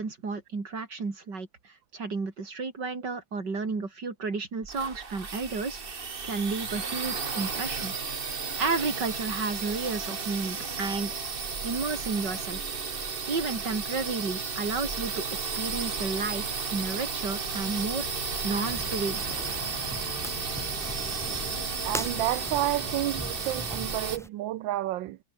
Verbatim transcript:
small interactions like chatting with a street vendor or learning a few traditional songs from elders can leave a huge impression. Every culture has layers of meaning, and immersing yourself, even temporarily, allows you to experience the life in a richer and more nuanced way. And that's why I think we should encourage more travel.